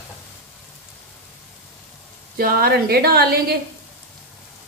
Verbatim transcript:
चार अंडे डाल लेंगे।